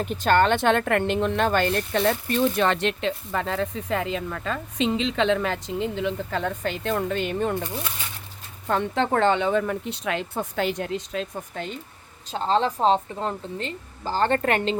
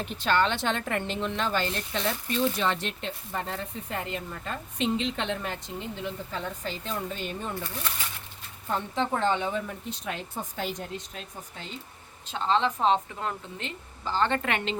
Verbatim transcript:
మనకి చాలా చాలా ట్రెండింగ్ ఉన్న violet colour pure georgette Banarasi sari అనమాట. సింగిల్ కలర్ మ్యాచింగ్, ఇందులో ఇంకా కలర్స్ అయితే ఉండవు, ఏమీ ఉండవు. అంతా కూడా ఆల్ ఓవర్ మనకి స్ట్రైప్స్ వస్తాయి, జరీ స్ట్రైప్స్ వస్తాయి. చాలా సాఫ్ట్గా ఉంటుంది, బాగా ట్రెండింగ్.